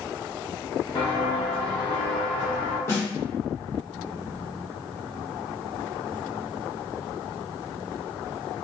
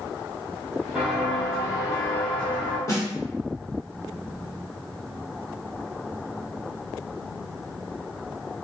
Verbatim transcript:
(no speech)